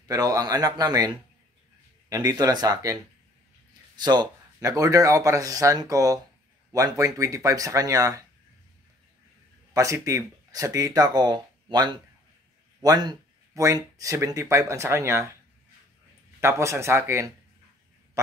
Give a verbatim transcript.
Pero ang anak namin, nandito lang sa akin. So, nag-order ako para sa son ko, one point two five sa kanya, positive. Sa tita ko, one point seven five ang sa kanya. Tapos ang sa akin,